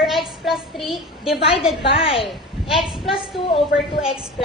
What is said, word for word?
x plus three divided by x plus two over two x plus